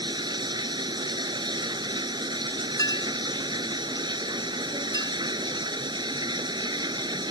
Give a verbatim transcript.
(no speech)